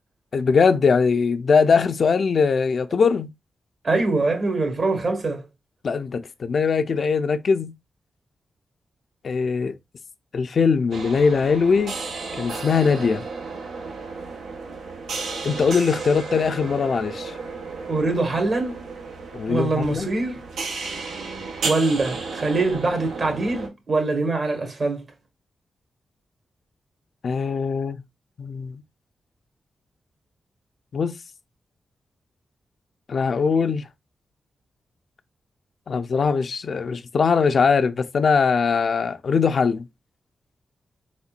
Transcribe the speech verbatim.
بجد يعني ده ده اخر سؤال آه، يعتبر. ايوه يا ابني، من الفراعنه الخمسه. لا انت تستناني بقى كده، ايه نركز. آه، الفيلم اللي ليلى علوي كان اسمها نادية. انت قول الاختيارات تاني اخر مرة معلش. اريد حلا، اريد ولا حلا. المصير، ولا خليل بعد التعديل، ولا دماء على الاسفلت؟ آه بص، انا هقول. انا بصراحة مش مش بصراحة انا مش عارف، بس انا اريد حلا.